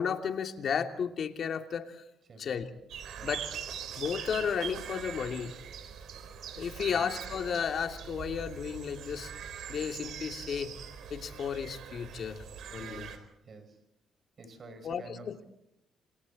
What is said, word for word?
of them is there to take care of the child, but both are running for the money. If he asks for the ask why you are doing like this, they simply say it's for his future only. Yes, it's for it's What kind is of the